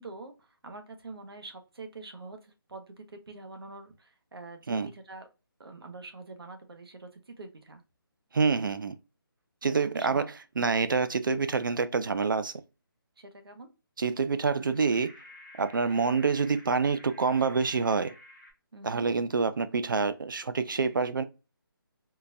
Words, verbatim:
কিন্তু আমার কাছে মনে হয় সবচাইতে সহজ পদ্ধতিতে পিঠা বানানোর আ যে হুম। পিঠাটা আম আমরা সহজে বানাতে পারি সেটা হচ্ছে চিতই পিঠা। হুম, হুম, হুম। এটা চিতই খুব আবার সহজ। না এটা চিতই পিঠার কিন্তু একটা ঝামেলা আছে। সেটা কেমন? চিতই পিঠার যদি আপনার মন্ডে যদি পানি একটু কম বা বেশি হয়, হুম, হুম। তাহলে কিন্তু আপনার পিঠা সঠিক শেপ আসবে না।